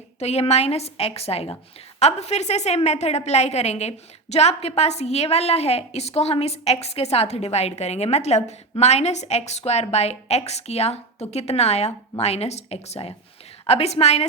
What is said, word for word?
तो ये minus x आएगा। अब फिर से सेम मेथड अप्लाई करेंगे, जो आपके पास ये वाला है इसको हम इस x के साथ डिवाइड करेंगे, मतलब minus x square by x किया तो कितना आया, माइनस एक्स आया। अब इस माइनस